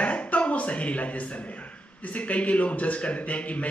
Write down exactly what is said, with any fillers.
है तब वो सही रियलाइजेशन है। जैसे कई कई लोग जज कर देते हैं कि मैं